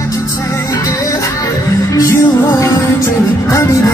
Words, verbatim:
You are dreaming, I'll be